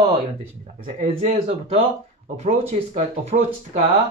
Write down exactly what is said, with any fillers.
이런 뜻입니다. 그래서 as에서부터 approaches까지, approached가